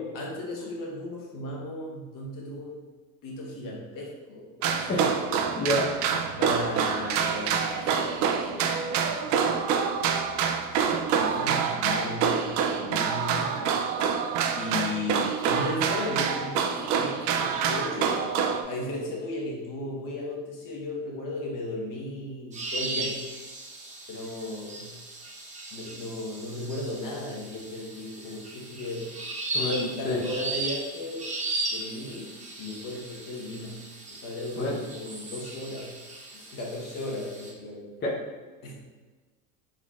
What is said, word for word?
Antes de subir al bus nos fumamos, ponte tú, un pito gigantesco. Ya. A diferencia tuya, que estuvo muy acontecido, yo recuerdo que me dormí todo el viaje. Pero no, no, no recuerdo nada del viaje, como que estuve cada hora de viaje, dormí y después desperté el día. Salí como doce horas, catorce horas. ¿Qué?